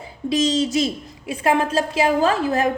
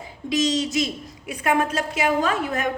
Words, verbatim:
D G. इसका मतलब क्या हुआ, यू हैव